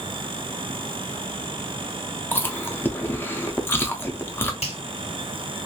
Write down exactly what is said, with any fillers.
(no speech)